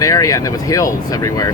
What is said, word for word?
area and there was hills everywhere.